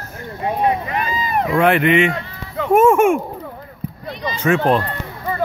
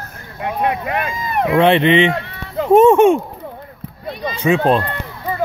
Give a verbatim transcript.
Alrighty. Woohoo! Triple.